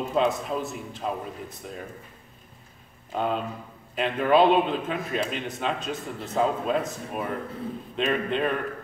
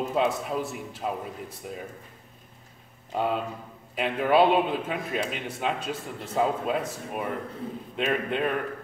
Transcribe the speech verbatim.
class housing tower that's there. Um, and they're all over the country. I mean, it's not just in the Southwest, or they're, they're